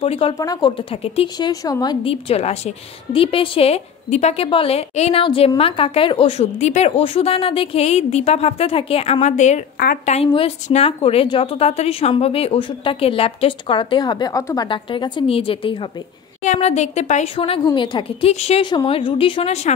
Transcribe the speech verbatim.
পরিকল্পনা করতে থাকে। ঠিক সেই সময় দীপ চলে আসে। দীপ এসে দীপাকে বলে, এই নাও জেম্মা কাকাইয়ের ওষুধ। দীপের ওষুধ আনা দেখেই দীপা ভাবতে থাকে আমাদের আর টাইম ওয়েস্ট না করে যত তাড়াতাড়ি সম্ভব এই ওষুধটাকে ল্যাব টেস্ট করাতে হবে অথবা ডাক্তারের কাছে নিয়ে যেতেই হবে। আমরা দেখতে পাই সোনা ঘুমিয়ে থাকে। ঠিক সেই সময় রুডি সোনার